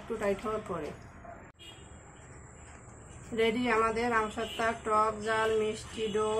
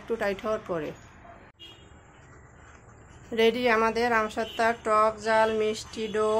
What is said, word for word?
একটু টাইট হওয়ার পরে। রেডি আমাদের আমসত্ত্বার টক ঝাল মিষ্টি ডো।